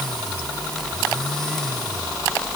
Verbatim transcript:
(no speech)